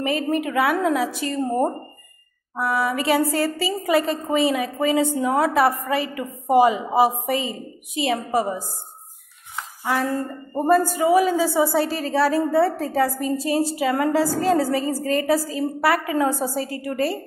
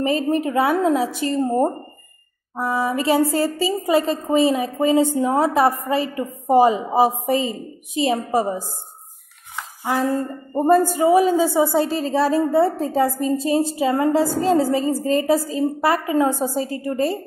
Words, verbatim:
made me to run and achieve more. Uh, we can say, think like a queen. A queen is not afraid to fall or fail. She empowers. And women's role in the society regarding that, it has been changed tremendously and is making its greatest impact in our society today.